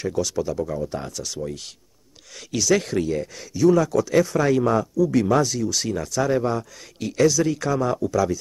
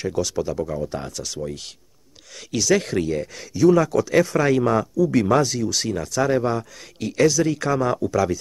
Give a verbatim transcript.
će Gospoda Boga otaca svojih. I Zehrije, junak od Efraima, ubi Maziju sina careva i Ezrikama upravitelja